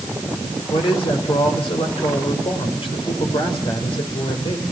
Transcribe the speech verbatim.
What is, after all, this electoral reform, which the people grasp at as if it were a bait?